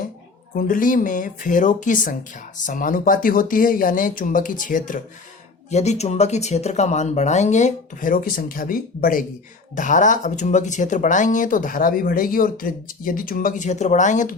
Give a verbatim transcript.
कुंडली में फेरों की संख्या समानुपाती होती है, यानी चुंबकीय क्षेत्र, यदि चुंबकीय क्षेत्र का मान बढ़ाएंगे तो फेरों की संख्या भी बढ़ेगी। धारा, अब चुंबकीय क्षेत्र बढ़ाएंगे तो धारा भी बढ़ेगी, और यदि चुंबकीय क्षेत्र बढ़ाएंगे तो